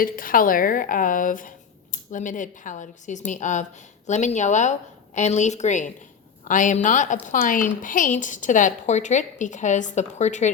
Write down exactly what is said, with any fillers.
color of limited palette, excuse me, of lemon yellow and leaf green. I am not applying paint to that portrait because the portrait